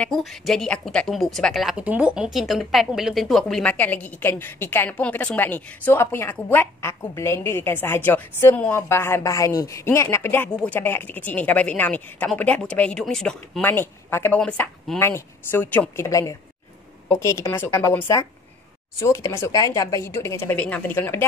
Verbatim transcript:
aku, jadi aku tak tumbuk. Sebab kalau aku tumbuk, mungkin tahun depan pun belum tentu aku boleh makan lagi ikan ikan apa orang kata sumbat ni. So apa yang aku buat, aku blenderkan sahaja semua bahan-bahan ni. Ingat nak pedas, bubuh cabai kecil-kecil ni, cabai Vietnam ni. Tak mau pedas, bubuh cabai hidup ni sudah manis. Pakai bawang besar, manis. So jom kita blender. Okey, kita masukkan bawang besar. So kita masukkan cabai hidup dengan cabai Vietnam tadi. Kalau nak pedas